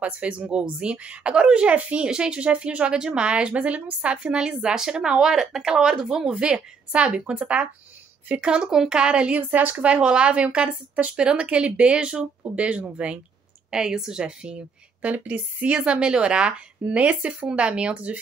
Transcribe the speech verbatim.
quase fez um golzinho. Agora o Jefinho, gente, o Jefinho joga demais, mas ele não sabe finalizar. Chega na hora, naquela hora do vamos ver, sabe? Quando você tá ficando com um cara ali, você acha que vai rolar, vem um cara, você tá esperando aquele beijo, o beijo não vem. É isso, Jefinho. Então ele precisa melhorar nesse fundamento de